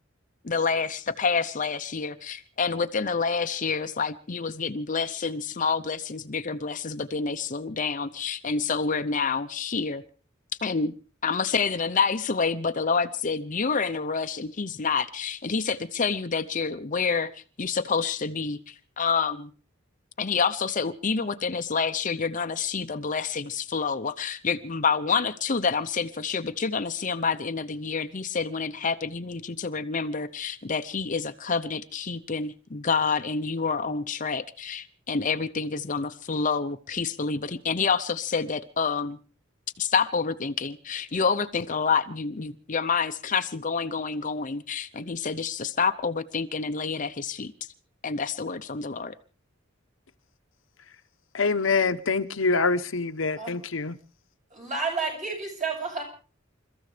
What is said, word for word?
the last the past last year, and within the last year it's like you was getting blessings, small blessings, bigger blessings, but then they slowed down, and so we're now here. And I'm gonna say it in a nice way, but the Lord said you're in a rush and he's not, and he said to tell you that you're where you're supposed to be. um and he also said, even within this last year, you're going to see the blessings flow. You're by one or two that I'm saying for sure, but you're going to see them by the end of the year. And he said, when it happened, he needs you to remember that he is a covenant keeping God and you are on track and everything is going to flow peacefully. But he, and he also said that, um, stop overthinking. You overthink a lot. You, you, your mind's constantly going, going, going. And he said, just to stop overthinking and lay it at his feet. And that's the word from the Lord. Amen. Thank you. I received that. Thank you. Lala, give yourself a hug.